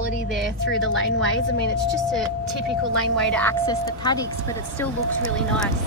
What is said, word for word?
there through the laneways. I mean, it's just a typical laneway to access the paddocks, but it still looks really nice.